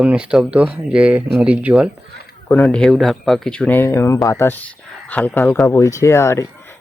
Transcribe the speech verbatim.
নিস্তব্ধ যে নদীর জল, কোনো ঢেউ ঢাক বা কিছু নেই এবং বাতাস হালকা হালকা বইছে। আর